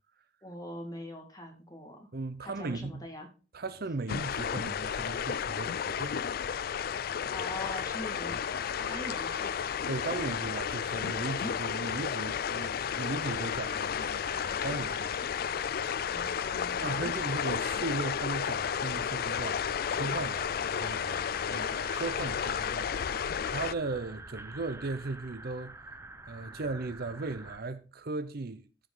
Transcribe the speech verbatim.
我没有看过，嗯，它讲什它每一么的呀？它是每一集的名字都是同一个故事。哦，是那种单元剧是吗？对，单元剧嘛，就是每一集每一集每一集都讲一个故事，单元剧。那它这个这个系列它是讲的是比较科幻的，嗯嗯，科幻的题材的。它的整个电视剧都呃建立在未来科技